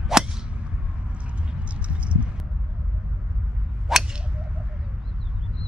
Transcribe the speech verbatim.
(no speech)